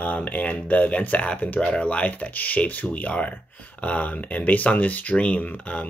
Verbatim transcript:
um, and the events that happen throughout our life that shapes who we are. Um, and based on this dream, um,